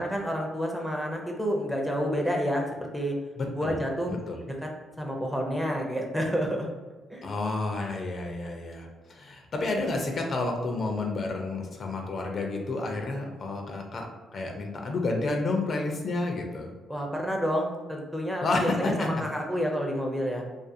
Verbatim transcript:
Karena kan orang tua sama anak itu nggak jauh beda ya, seperti buah Betul jatuh betul. dekat sama pohonnya gitu. Oh, iya iya iya. Tapi ada nggak sih Kak kalau waktu momen bareng sama keluarga gitu akhirnya, eee, Kakak kayak minta, "Aduh gantian dong playlist-nya," gitu? Wah pernah dong, tentunya aku biasanya sama kakakku ya kalau di mobil ya.